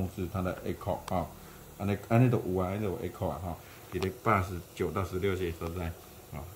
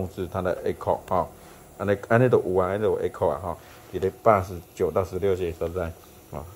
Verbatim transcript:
控制它的 echo 哈，安尼安尼都有啊，安尼都有 echo 啊哈，伫咧八十九到十六节所在。